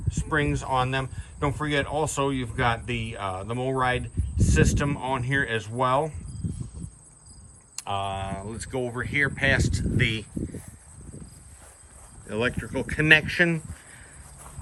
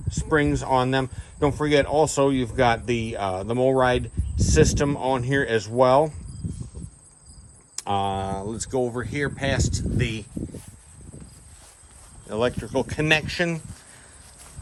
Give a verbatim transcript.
springs on them. Don't forget also you've got the uh, the MoRide system on here as well. Uh, let's go over here past the electrical connection.